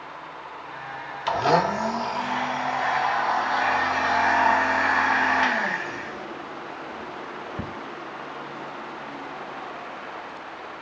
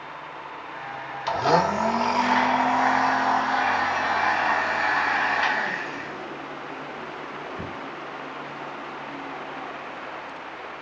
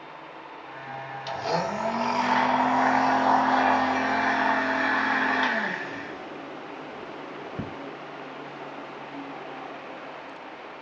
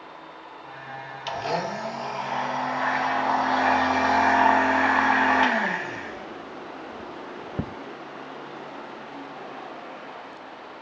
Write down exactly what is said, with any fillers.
(no speech)